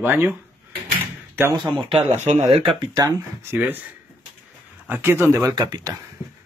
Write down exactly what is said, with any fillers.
Baño. Te vamos a mostrar la zona del capitán. Si ves, aquí es donde va el capitán.